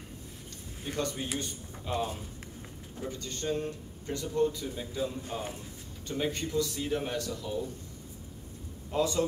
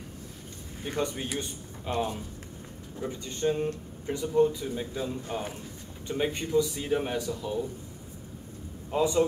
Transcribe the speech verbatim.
because we use um, repetition principle to make them um, to make people see them as a whole. Also,